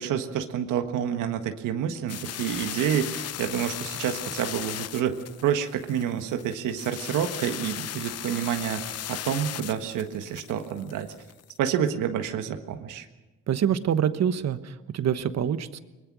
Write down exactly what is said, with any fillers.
Чувствую, то, что натолкнул меня на такие мысли, на такие идеи. Я думаю, что сейчас хотя бы будет уже проще, как минимум, с этой всей сортировкой, и будет понимание о том, куда все это, если что, отдать. Спасибо тебе большое за помощь. Спасибо, что обратился. У тебя все получится.